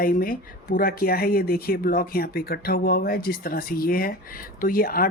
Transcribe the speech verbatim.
में पूरा किया है। ये देखिए ब्लॉक यहाँ पे इकट्ठा हुआ हुआ है जिस तरह से ये है, तो ये आठ